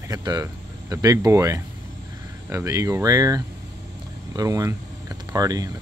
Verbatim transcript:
I got the the big boy of the Eagle Rare, little one. Got the Party and the